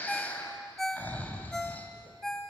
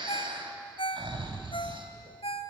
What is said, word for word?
(no speech)